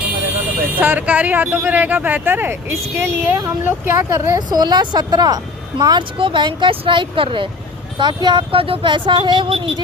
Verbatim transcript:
सरकारी हाथों में रहेगा बेहतर है। इसके लिए हम लोग क्या कर रहे हैं, सोलह सत्रह मार्च को बैंक का स्ट्राइक कर रहे हैं ताकि आपका जो पैसा है वो निजी